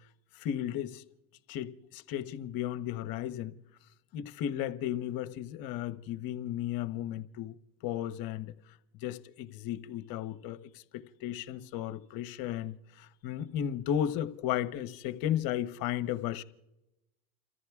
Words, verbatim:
field is st- stretching beyond the horizon. It feels like the universe is uh, giving me a moment to pause and just exit without uh, expectations or pressure. And mm, in those uh, quiet uh, seconds, I find a version